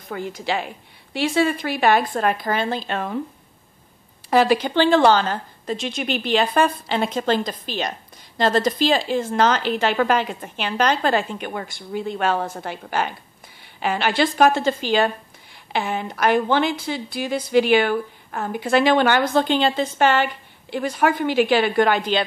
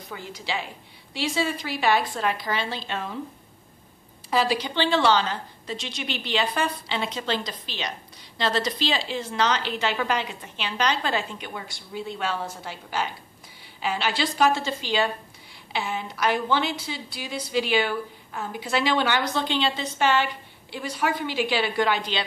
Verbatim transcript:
for you today. These are the three bags that I currently own. I have the Kipling Alana, the Jujube B F F, and a Kipling Dafia. Now the Dafia is not a diaper bag, it's a handbag, but I think it works really well as a diaper bag. And I just got the Dafia, and I wanted to do this video um, because I know when I was looking at this bag, it was hard for me to get a good idea